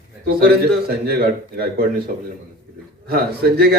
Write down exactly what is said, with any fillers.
तोपर्यंत संजय गायकवाडने स्वप्नील मनसुरे हा संजय